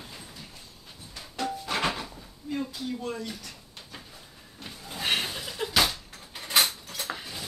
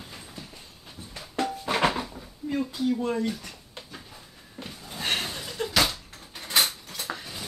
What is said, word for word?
Milky White.